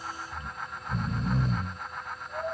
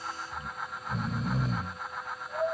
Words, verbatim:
(no speech)